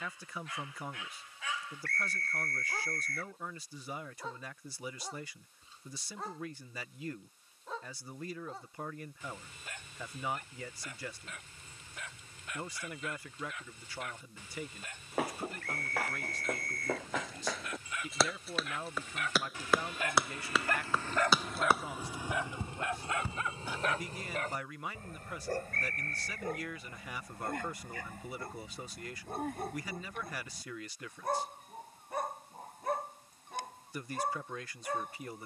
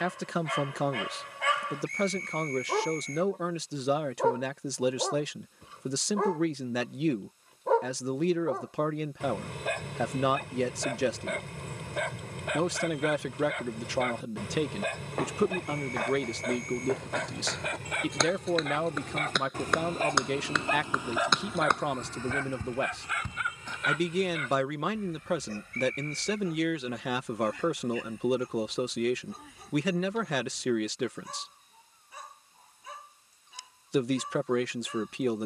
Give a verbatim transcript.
have to come from Congress. But the present Congress shows no earnest desire to enact this legislation for the simple reason that you, as the leader of the party in power, have not yet suggested it. No stenographic record of the trial had been taken, which put me under the greatest legal difficulties. It therefore now becomes my profound obligation actively to keep my promise to the women of the West. I began by reminding the President that in the seven years and a half of our personal and political association, we had never had a serious difference. Of these preparations for appeal,